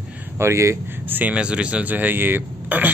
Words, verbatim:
और ये same as original जो है ये